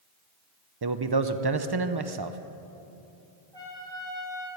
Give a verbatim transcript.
They will be those of Denniston and myself.